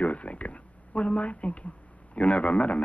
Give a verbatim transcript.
you're thinking? What am I thinking? You never met a man.